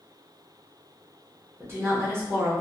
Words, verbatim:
But do not let us quarrel.